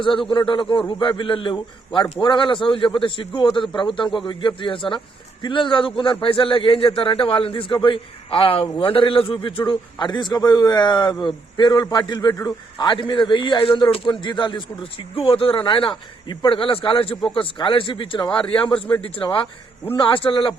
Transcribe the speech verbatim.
చదువుకునేటోళ్ళకు రూపాయి బిల్లులు లేవు. వాడు పోరగాళ్ళ చదువులు చెప్పితే సిగ్గు అవుతుంది. ప్రభుత్వానికి ఒక విజ్ఞప్తి చేస్తానా, పిల్లలు చదువుకుందని పైసలు లేక ఏం చేస్తారంటే వాళ్ళని తీసుకుపోయి ఆ వండరీలో చూపించుడు, అటు తీసుకుపోయి పేరోల్ పార్టీలు పెట్టుడు, వాటి మీద వెయ్యి ఐదు వందలు ఉడుకొని జీతాలు తీసుకుంటారు. సిగ్గు పోతుంది రా నాయన. ఇప్పటికల్లా స్కాలర్షిప్ ఒక్క స్కాలర్షిప్ ఇచ్చినవా, రియాంబర్స్మెంట్ ఇచ్చినవా, ఉన్న హాస్టళ్లలో